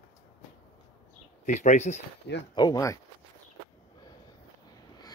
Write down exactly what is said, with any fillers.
These braces? Yeah. Oh my.